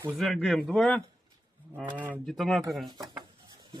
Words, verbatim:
У зэ эр гэ эм два детонаторы